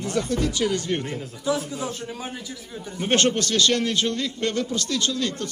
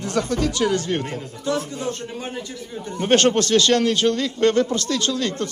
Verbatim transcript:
Не заходіть через вівтар. Хто сказав, що не можна через вівтар? Ну ви що, посвященний чоловік? Ви, ви простий чоловік.